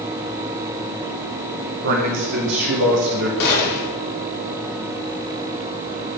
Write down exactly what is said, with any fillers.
For an instant she lost her.